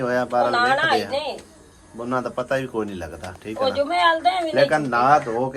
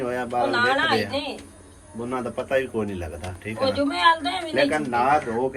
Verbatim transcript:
ਹੋਇਆ ਬਾਹਰ ਦੇਖਦੇ ਆ ਉਹਨਾਂ ਦਾ ਪਤਾ ਵੀ ਕੋਈ ਨਹੀਂ ਲੱਗਦਾ ਠੀਕ ਹੈ ਨਾ ਲੇਕਿਨ ਨਾ ਧੋ